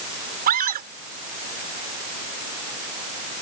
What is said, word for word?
(no speech)